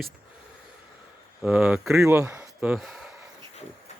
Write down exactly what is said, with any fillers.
Крила та